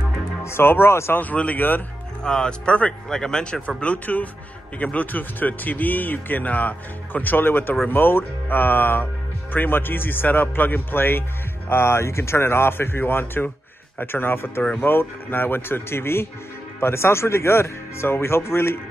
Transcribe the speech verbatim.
So overall, it sounds really good. Uh, it's perfect, like I mentioned, for Bluetooth. You can Bluetooth to a T V. You can uh, control it with the remote. Uh, pretty much easy setup, plug and play. Uh, you can turn it off if you want to. I turn it off with the remote, and I went to the T V. But it sounds really good. So we hope really...